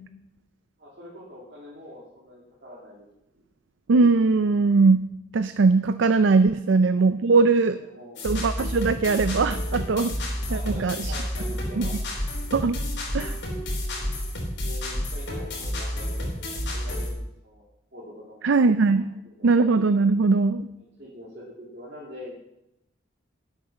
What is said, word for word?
それこそお金もそんなにかからない。うーん、確かにかからないですよね。もうポールと場所だけあれば、あと、なんか、しはいはい。なるほどなるほど。